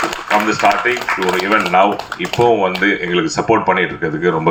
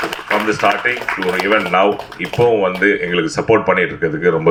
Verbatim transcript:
from the starting to even now இப்போவும் வந்து எங்களுக்கு சப்போர்ட் பண்ணிட்டு இருக்கிறதுக்கு ரொம்ப